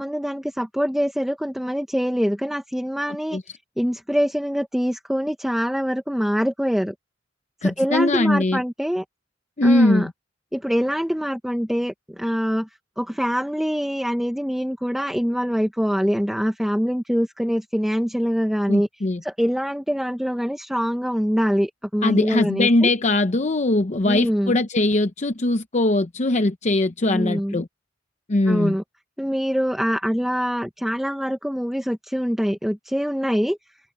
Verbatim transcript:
కొంతమంది దానికి సపోర్ట్ జేసారు. కొంతమంది చేయలేదు. కానీ ఆ సినిమాని ఓకే. ఇన్‌స్పిరేషన్‌గా తీసుకొని చాలా వరకు మారిపోయారు. సో, ఖచ్చితంగా ఎలాంటి అండి. మార్పంటే హ్మ్. ఆహ్, ఇప్పుడు ఎలాంటి మార్పంటే ఆహ్, ఒక ఫ్యామిలీ అనేది నేను కూడా ఇన్వాల్వ్ అయిపోవాలి. అంటే ఆ ఫ్యామిలీని చూసుకునే ఫినాన్షియల్‌గా గాని, ఓకే. సో, ఇలాంటి దాంట్లో గాని స్ట్రాంగ్‌గా ఉండాలి ఒక అది మహిళలనేసి హస్బెండే కాదు వైఫ్ హ్మ్. కూడా చేయొచ్చు, చూసుకోవచ్చు, హెల్ప్ చేయొచ్చు హ్మ్. అన్నట్లు. హ్మ్. అవును. మీరు ఆహ్, అట్లా చాలా వరకు మూవీస్ వచ్చి ఉంటాయి. వచ్చే ఉన్నాయి.